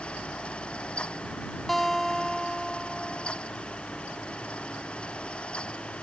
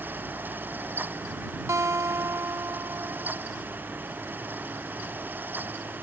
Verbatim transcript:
(no speech)